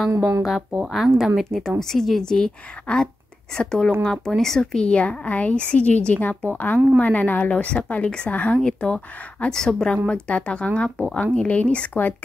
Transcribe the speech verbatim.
Ang bongga po ang damit nitong si Gigi, at sa tulong nga po ni Sofia ay si Gigi nga po ang mananalo sa paligsahang ito, at sobrang magtataka nga po ang Elaine Squad